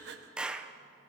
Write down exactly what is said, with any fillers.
(no speech)